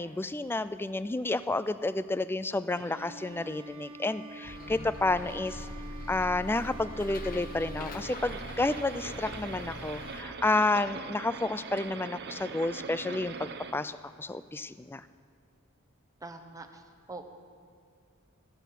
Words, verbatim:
busina, ganyan, hindi ako agad-agad talaga yung sobrang lakas yung naririnig and kahit papaano is, ah, nakakapagtuloy-tuloy pa rin ako kasi 'pag kahit ma-distract naman ako, ah, naka-focus pa rin naman ako sa goal, especially yung pagpapasok ako sa opisina. Tama. O